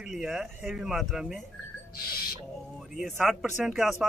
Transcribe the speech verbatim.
लिया है हेवी मात्रा में और ये साठ परसेंट के आसपास